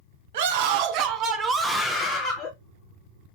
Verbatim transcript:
(no speech)